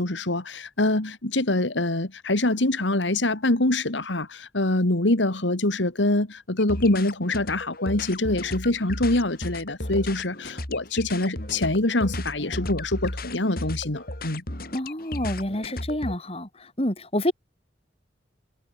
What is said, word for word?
就是说，呃，这个呃，还是要经常来一下办公室的哈，呃，努力的和就是跟呃各个部门的同事要打好关系，这个也是非常重要的之类的。所以就是我之前的前一个上司吧，也是跟我说过同样的东西呢。嗯。哦，原来是这样哈。嗯，我非